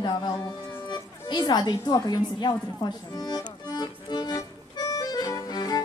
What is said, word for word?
vēl izrādīt to, ka jums ir jautri forši.